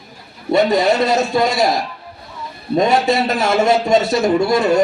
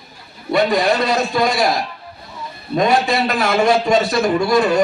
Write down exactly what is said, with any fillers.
ಒಂದು ಎರಡು ವರ್ಷದೊಳಗ ಮೂವತ್ತೆಂಟು ನಲವತ್ತು ವರ್ಷದ ಹುಡುಗರು